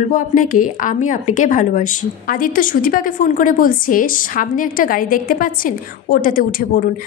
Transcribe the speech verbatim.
বলবো আপনাকে আমি আপনাকে ভালোবাসি। আদিত্য সুদীপাকে ফোন করে বলছে সামনে একটা গাড়ি দেখতে পাচ্ছেন, ওটাতে উঠে পড়ুন।